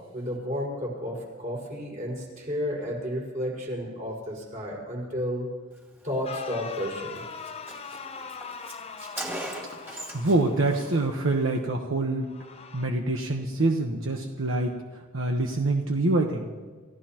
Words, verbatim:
with a warm cup of coffee and stare at the reflection of the sky until thoughts stop rushing. Whoa, that's uh, felt like a whole meditation season, just like uh, listening to you, I think.